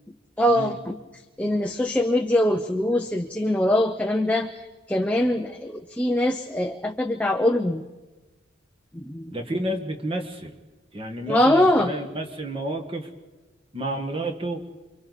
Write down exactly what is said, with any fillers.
اه، ان السوشيال ميديا والفلوس اللي بتيجي من وراه والكلام ده كمان، في ناس آه، اخدت عقولهم. ده في ناس بتمثل، يعني مثلا اه. تلاقي يمثل مواقف مع مراته